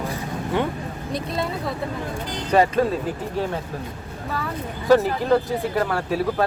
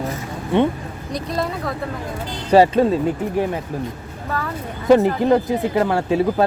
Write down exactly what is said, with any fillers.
నిఖిల్ అయినా గౌతమ్. సో ఎట్లుంది నిఖిల్ గేమ్ ఎట్లుంది? బాగుంది. సో నిఖిల్ వచ్చేసి ఇక్కడ మన తెలుగు